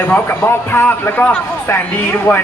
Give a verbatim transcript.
พร้อมกับมอบภาพแล้วก็แสนดีด้วย